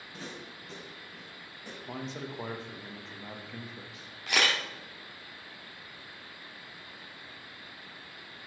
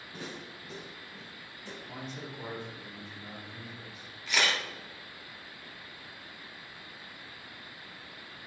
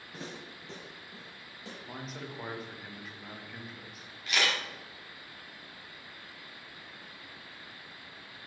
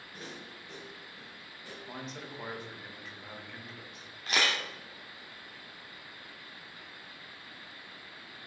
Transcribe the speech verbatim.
Points are required for getting dramatic inputs.